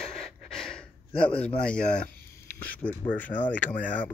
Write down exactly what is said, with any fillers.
that was my uh, split personality coming out.